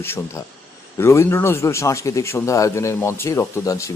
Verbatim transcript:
সন্ধ্যা রবীন্দ্র নজরুল সাংস্কৃতিক সন্ধ্যা আয়োজনের মঞ্চে রক্তদান শিবির